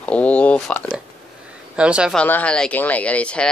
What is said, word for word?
好煩啊！咁相反啦，喺荔景嚟嘅列車咧。